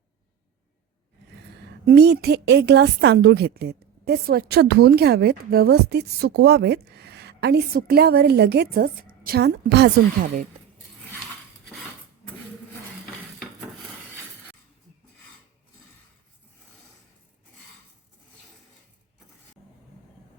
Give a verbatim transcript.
मी इथे एक ग्लास तांदूळ घेतलेत. ते स्वच्छ धुवून घ्यावेत, व्यवस्थित सुकवावेत आणि सुकल्यावर लगेचच छान भाजून घ्यावेत.